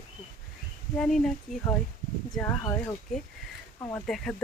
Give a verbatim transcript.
জানি না কি হয়, যা হয় ওকে, আমার দেখার